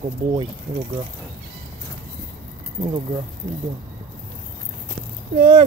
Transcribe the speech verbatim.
Good boy, little girl. Little girl, what are you doing? Look.